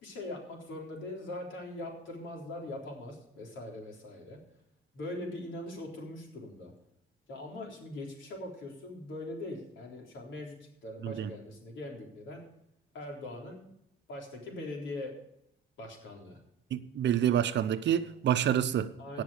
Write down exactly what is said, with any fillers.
bir şey yapmak zorunda değil. Zaten yaptırmazlar, yapamaz vesaire vesaire. Böyle bir inanış oturmuş durumda. Ya ama şimdi geçmişe bakıyorsun böyle değil. Yani şu an mevcut iktidarın başa Öyle. gelmesindeki en büyük neden Erdoğan'ın baştaki belediye başkanlığı. Belediye başkanındaki başarısı. Aynen.